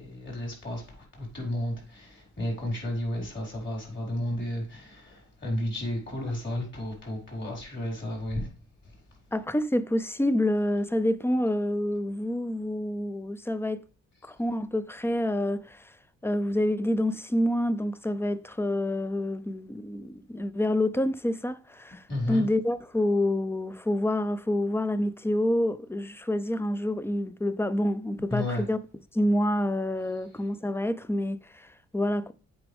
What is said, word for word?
il y a de l'espace pour, pour tout le monde. Mais comme tu as dit, ouais, ça, ça, va, ça va demander un budget colossal pour, pour, pour assurer ça, ouais. Après, c'est possible, euh, ça dépend, euh, vous, vous, ça va être quand à peu près, euh, euh, vous avez dit dans six mois, donc ça va être euh, vers l'automne, c'est ça? Donc Mhm. déjà, faut, faut voir, faut voir la météo, choisir un jour. Il pleut pas. Bon, on peut pas Ouais. prédire dans six mois euh, comment ça va être, mais voilà quoi.